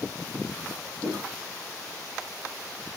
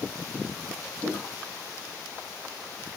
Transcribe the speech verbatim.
(no speech)